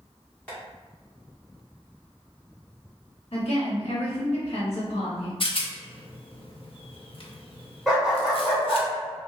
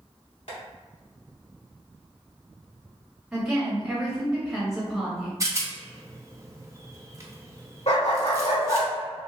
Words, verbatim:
Again, everything depends upon the